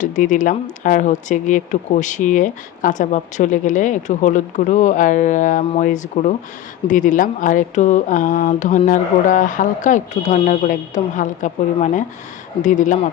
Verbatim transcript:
দিয়ে দিলাম আর হচ্ছে গিয়ে একটু কষিয়ে কাঁচা ভাব চলে গেলে একটু হলুদ গুঁড়ো আর মরিচ গুঁড়ো দিয়ে দিলাম আর একটু ধনিয়ার গুঁড়া হালকা একটু ধনিয়ার গুঁড়া একদম হালকা পরিমাণে দিয়ে দিলাম।